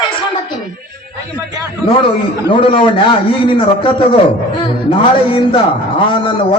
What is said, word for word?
ನೋಡು ನೋಡು ಲಾವಣ್ಯ, ಈಗ ನಿನ್ನ ರೊಕ್ಕ ತಗೋ, ನಾಳೆಯಿಂದ ಆ ನನ್ನ